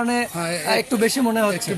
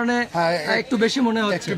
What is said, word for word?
একটু বেশি মনে হচ্ছে।